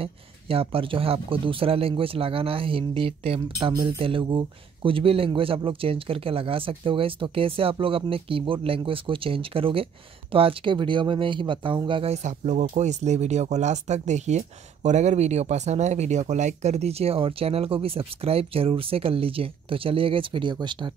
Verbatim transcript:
यहाँ पर जो है आपको दूसरा लैंग्वेज लगाना है, हिंदी, तमिल, तेलुगु, कुछ भी लैंग्वेज आप लोग चेंज करके लगा सकते हो गाइस। तो कैसे आप लोग अपने कीबोर्ड लैंग्वेज को चेंज करोगे तो आज के वीडियो में मैं ही बताऊंगा गाइस आप लोगों को, इसलिए वीडियो को लास्ट तक देखिए। और अगर वीडियो पसंद आए वीडियो को लाइक कर दीजिए और चैनल को भी सब्सक्राइब जरूर से कर लीजिए। तो चलिए गाइस वीडियो को स्टार्ट